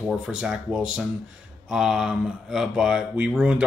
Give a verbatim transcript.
for Zach Wilson. Um, uh, but we ruined